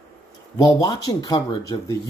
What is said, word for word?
While watching coverage of the